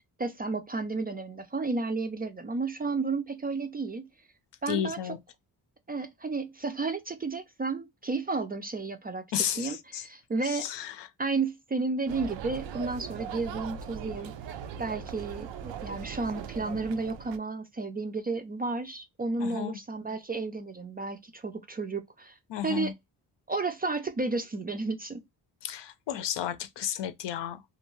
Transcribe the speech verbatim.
Desem o pandemi döneminde falan ilerleyebilirdim ama şu an durum pek öyle değil. Ben Değil, daha çok, evet. eee, hani, sefalet çekeceksem keyif aldığım şeyi yaparak çekeyim ve aynı senin dediğin gibi bundan sonra gezeyim, tozayım. Belki, yani, şu anlık planlarımda yok ama sevdiğim biri var. Hı Onunla hı. olursam belki evlenirim, belki çoluk çocuk. Hı hı. Hani, orası artık belirsiz benim için. Orası artık kısmet ya.